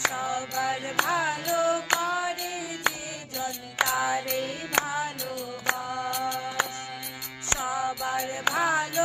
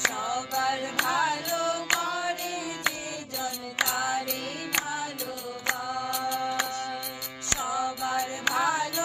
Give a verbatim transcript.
সবার ভালো করে যে জন তারে ভালোবাস, সবার ভালো